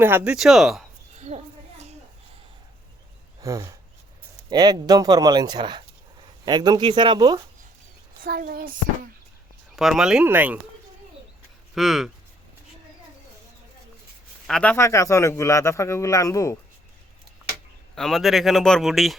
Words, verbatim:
হাত দিচ্ছ? হ্যাঁ, একদম ফরমালিন ছাড়া। একদম কি ছাড়া আব্বু? ফরমালিন নাই। হুম, আদা ফাঁকা আছে অনেকগুলো, আদা ফাঁকাগুলো আনবো। আমাদের এখানে বরবটি